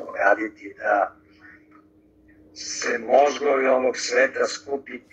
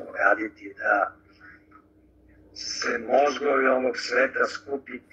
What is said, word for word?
raditi da se mozgovi ovog sveta skupiti